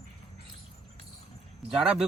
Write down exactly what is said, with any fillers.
যারা